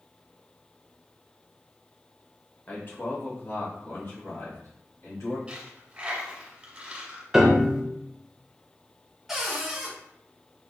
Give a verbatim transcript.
At twelve o'clock, lunch arrived, and Dork...